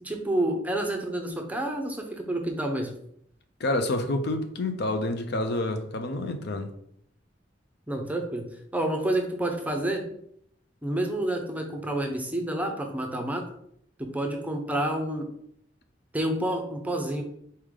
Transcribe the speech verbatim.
Tipo, elas entram dentro da sua casa ou só fica pelo quintal mesmo? Cara, só ficou pelo quintal, dentro de casa acaba não entrando. Não, tranquilo. Ó, uma coisa que tu pode fazer, no mesmo lugar que tu vai comprar o herbicida lá para matar o mato, tu pode comprar um. Tem um pó, um pozinho.